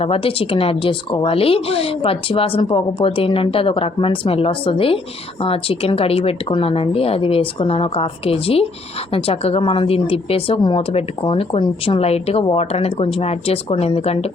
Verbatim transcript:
తర్వాత chicken add చేసుకోవాలి. పచ్చి వాసన పోకపోతే ఏంటంటే అది ఒక రకమైన స్మెల్ వస్తుంది. చికెన్ కడిగి పెట్టుకున్నానండి, అది వేసుకున్నాను ఒక హాఫ్ కేజీ. చక్కగా మనం దీన్ని తిప్పేసి ఒక మూత పెట్టుకొని కొంచెం లైట్గా వాటర్ అనేది కొంచెం యాడ్ చేసుకోండి, ఎందుకంటే